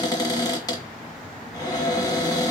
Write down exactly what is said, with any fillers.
(no speech)